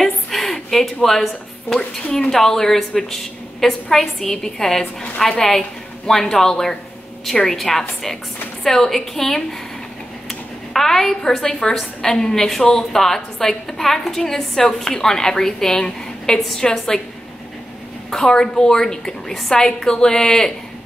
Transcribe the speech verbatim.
It was fourteen dollars, which is pricey because I buy one dollar cherry chapsticks. So it came, I personally, first initial thoughts was like, the packaging is so cute on everything. It's just like cardboard, you can recycle it.